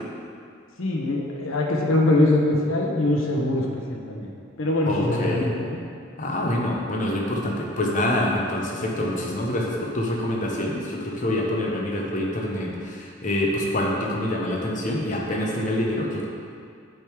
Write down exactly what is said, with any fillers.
Sí, hay que sacar un permiso especial y un seguro especial también. Pero bueno, eso Ok. ya depende, ¿no? Ah, bueno, bueno, es lo importante. Pues nada, entonces, Héctor, muchísimas gracias por tus recomendaciones. Yo creo que voy a ponerme a mirar por internet, eh, pues cuál único me llama la atención y apenas tenga el dinero, quiero.